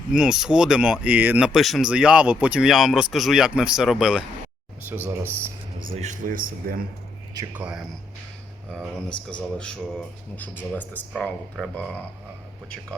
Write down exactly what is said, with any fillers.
ну, сходимо і напишемо заяву, потім я вам розкажу, як ми все робили. Все, зараз зайшли, сидимо, чекаємо. Вони сказали, що ну, щоб завести справу, треба почекати.